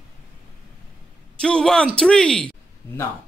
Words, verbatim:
two, one, three. Now.